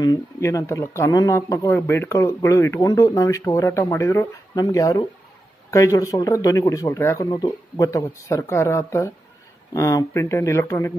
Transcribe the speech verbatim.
ಏನಂತಾರಲ್ಲ ಕಾನೂನಾತ್ಮಕವಾಗಿ ಬೇಡಿಕೆಗಳು ಇಟ್ಕೊಂಡು ನಾವು ಇಷ್ಟು ಹೋರಾಟ ಮಾಡಿದ್ರು ನಮ್ಗೆ ಯಾರು ಕೈ ಜೋಡಿಸೋಲ್ರೆ ಧ್ವನಿ ಗುಡಿಸೋಲ್ರೆ ಯಾಕನ್ನೋದು ಗೊತ್ತಾಗುತ್ತೆ. ಸರ್ಕಾರ ಆತ ಪ್ರಿಂಟ್ ಆ್ಯಂಡ್ ಎಲೆಕ್ಟ್ರಾನಿಕ್